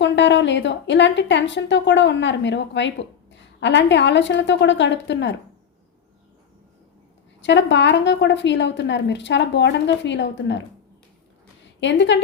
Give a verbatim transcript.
కొంటారో లేదో ఇలాంటి టెన్షన్తో కూడా ఉన్నారు మీరు. ఒకవైపు అలాంటి ఆలోచనలతో కూడా గడుపుతున్నారు. చాలా భారంగా కూడా ఫీల్ అవుతున్నారు మీరు. చాలా బర్డెన్గా ఫీల్ అవుతున్నారు. ఎందుకంటే